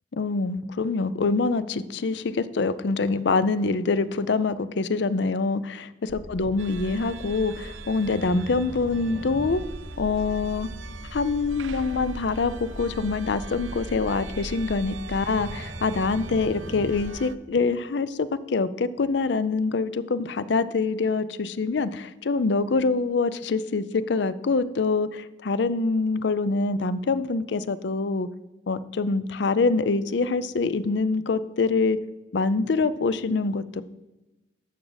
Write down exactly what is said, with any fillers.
어 그럼요. 얼마나 지치시겠어요. 굉장히 많은 일들을 부담하고 계시잖아요. 그래서 그거 너무 이해하고 어 근데 남편분도 어 한 명만 바라보고 정말 낯선 곳에 와 계신 거니까 '아 나한테 이렇게 의지를 할 수밖에 없겠구나.'라는 걸 쪼끔 받아들여 주시면 쪼금 너그러워지실 수 있을 것 같고 또 다른 걸로는 남편분께서도 어 좀 다른 의지할 수 있는 것들을 만들어 보시는 것도